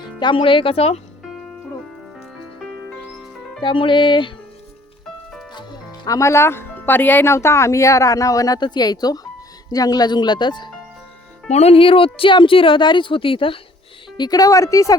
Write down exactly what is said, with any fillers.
त्यामुळे कसं त्यामुळे आम्हाला पर्याय नव्हता, आम्ही या रानावनातच यायचो, जंगला जुंगलातच. म्हणून ही रोजची आमची रहदारीच होती. इथं इकडं वरती सग